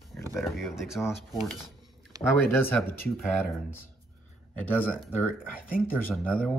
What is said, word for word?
Here's a better view of the exhaust ports. By the way, it does have the two patterns. It doesn't, there, I think there's another one.